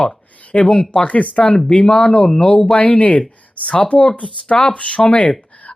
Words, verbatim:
এবং পাকিস্তান বিমান ও নৌবাহিনীর সাপোর্ট স্টাফ সমেত